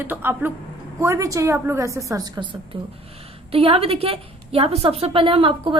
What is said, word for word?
तो आप लोग कोई भी चाहिए आप लोग ऐसे सर्च कर सकते हो। तो यहाँ पे देखिए, यहाँ पे सबसे पहले हम आपको